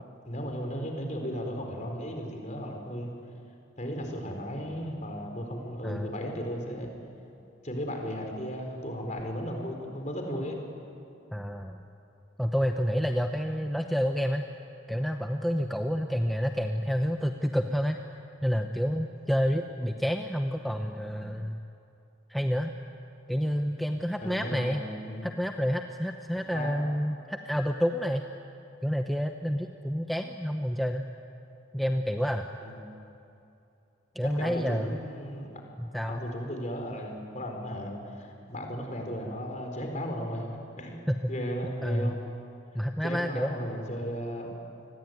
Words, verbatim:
nếu mà nhưng mà nếu, nếu như bây giờ tôi không phải lo nghĩ việc gì nữa và tôi thấy thật sự thoải mái và tôi không ừ, Ừ. bị bảy thì tôi sẽ chơi với bạn bè này kia, tụ họp lại thì vẫn là vui, vẫn rất vui ấy. À, còn tôi thì tôi nghĩ là do cái lối chơi của game á, kiểu nó vẫn cứ như cũ, nó càng ngày nó càng theo hướng tiêu, tiêu cực hơn á, nên là kiểu chơi riết bị chán á, không có còn ờ, hay nữa. Kiểu như game cứ hack map này, À, hack map rồi hack hack hack, uh, hack auto trúng này, kiểu này kia nên riết cũng chán không còn chơi nữa. Game kỳ quá à. ừ. Kiểu Nhắc em cái thấy auto giờ trúng, bạn sao. auto trúng tôi nhớ là có lần hả, bạn tôi nó khoe tôi là nó chơi hack map mà ông ơi. Ghê á, hay Ờ, không? mà hack Chơi map hack á kiểu map xong rồi chơi